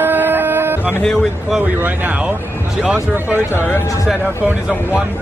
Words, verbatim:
I'm here with Chloe right now. She asked for a photo and she said her phone is on one